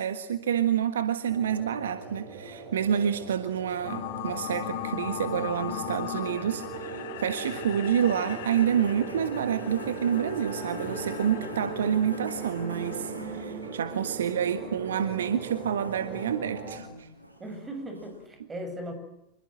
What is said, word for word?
acesso e, querendo ou não, acaba sendo mais barato, né? Mesmo a gente estando numa uma certa crise agora lá nos Estados Unidos, fast food lá ainda é muito mais barato do que aqui no Brasil, sabe? Eu não sei como que tá a tua alimentação, mas te aconselho aí com a mente e o paladar bem aberto. Essa é uma